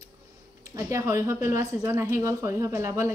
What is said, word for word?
এতিয়া সৰিহ পেলোৱা সিজন আহি গল সৰিহ পেলাব